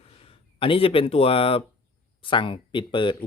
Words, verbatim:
อันนี้จะเป็นตัวสั่งปิดเปิด